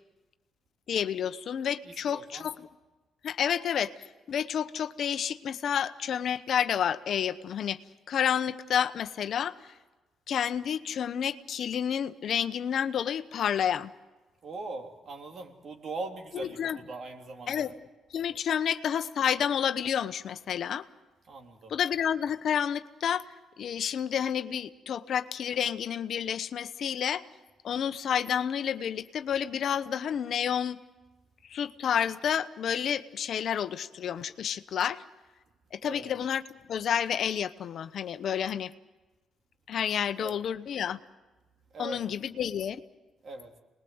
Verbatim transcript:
diyebiliyorsun ve çok çok Ha, evet evet ve çok çok değişik mesela çömlekler de var el yapımı. Hani karanlıkta mesela kendi çömlek kilinin renginden dolayı parlayan. Oo, anladım. Bu doğal bir Kimi güzellik oldu çö- da aynı zamanda. Evet. Kimi çömlek daha saydam olabiliyormuş mesela. Anladım. Bu da biraz daha karanlıkta e, şimdi hani bir toprak kili renginin birleşmesiyle onun saydamlığıyla birlikte böyle biraz daha neonsu tarzda böyle şeyler oluşturuyormuş ışıklar. E tabii ki de Evet. bunlar çok özel ve el yapımı. Hani böyle hani her yerde E- olurdu ya. onun Evet. gibi değil. Evet.